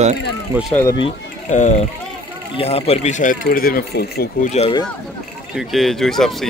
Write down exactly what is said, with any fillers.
वो शायद अभी यहाँ पर भी शायद थोड़ी देर में फूक फूक हो जावे, क्योंकि जो हिसाब से